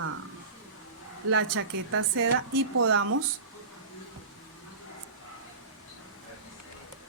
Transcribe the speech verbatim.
la chaqueta seda y podamos